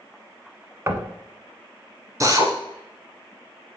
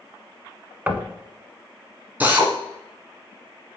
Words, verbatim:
(no speech)